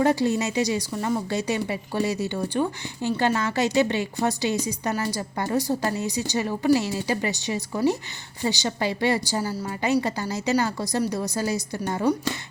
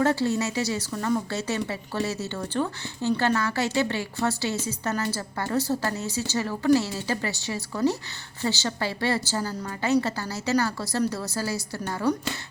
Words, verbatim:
కూడా క్లీన్ అయితే చేసుకున్నాం, ముగ్గు అయితే ఏం పెట్టుకోలేదు ఈరోజు. ఇంకా నాకైతే బ్రేక్ఫాస్ట్ వేసిస్తానని చెప్పారు. సో తను వేసిచ్చేలోపు నేనైతే బ్రష్ చేసుకొని ఫ్రెష్ అప్ అయిపోయి వచ్చానమాట. ఇంకా తనైతే నా కోసం దోశలు వేస్తున్నారు.